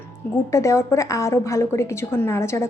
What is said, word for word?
গুড়টা দেওয়ার পরে আরও ভালো করে কিছুক্ষণ নাড়াচাড়া